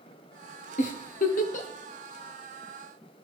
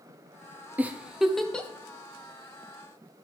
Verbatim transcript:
(no speech)